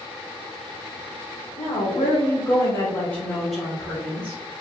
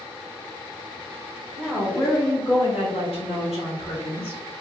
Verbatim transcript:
Now, where are you going, I'd like to know, John Perkins?